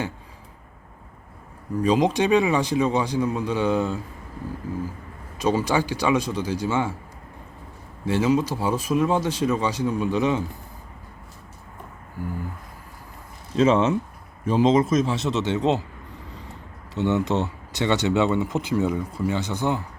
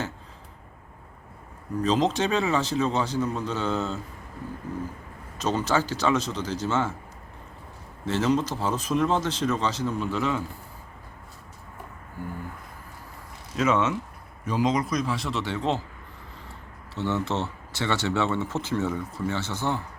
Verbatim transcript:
묘목 재배를 하시려고 하시는 분들은 조금 짧게 자르셔도 되지만, 내년부터 바로 순을 받으시려고 하시는 분들은 음, 이런 묘목을 구입하셔도 되고, 또는 또 제가 재배하고 있는 포트미어를 구매하셔서